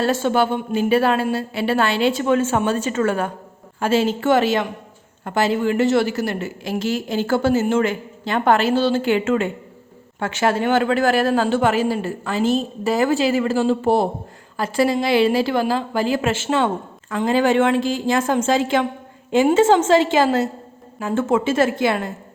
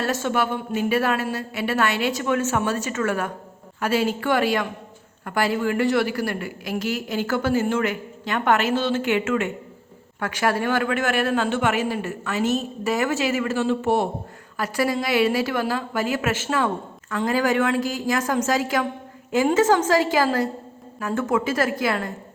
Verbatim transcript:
നല്ല സ്വഭാവം നിൻ്റെതാണെന്ന് എൻ്റെ നയനേച്ചി പോലും സമ്മതിച്ചിട്ടുള്ളതാ. അതെനിക്കും അറിയാം. അപ്പം അനി വീണ്ടും ചോദിക്കുന്നുണ്ട്, എങ്കിൽ എനിക്കൊപ്പം നിന്നൂടെ? ഞാൻ പറയുന്നതൊന്ന് കേട്ടൂടെ? പക്ഷെ അതിന് മറുപടി പറയാതെ നന്ദു പറയുന്നുണ്ട്, അനി ദയവ് ചെയ്ത് ഇവിടുന്ന് ഒന്ന് പോ. അച്ഛനെങ്ങ എഴുന്നേറ്റ് വന്നാൽ വലിയ പ്രശ്നമാവും. അങ്ങനെ വരുവാണെങ്കിൽ ഞാൻ സംസാരിക്കാം. എന്ത് സംസാരിക്കാമെന്ന് നന്ദു പൊട്ടിത്തെറിക്കുകയാണ്.